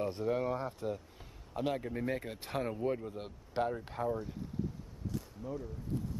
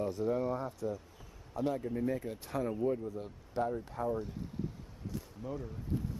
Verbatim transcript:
So then I'll have to, I'm not going to be making a ton of wood with a battery powered motor.